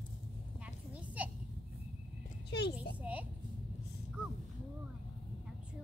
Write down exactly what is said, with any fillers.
Now Chewy sit. Chewy sit. sit. Good boy.